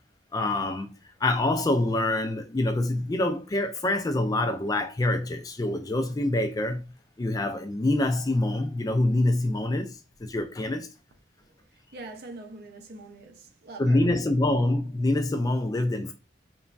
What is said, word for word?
Um, I also learned, you know, because you know Par- France has a lot of black heritage. You know, with Josephine Baker, you have Nina Simone. You know who Nina Simone is, since you're a pianist. Yes, I know who Nina Simone is. So Love her. Nina Simone, Nina Simone lived in